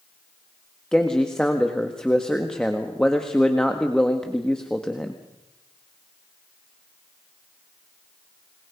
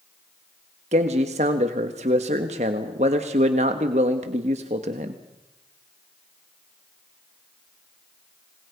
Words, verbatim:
Genji sounded her through a certain channel whether she would not be willing to be useful to him.